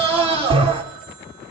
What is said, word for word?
(no speech)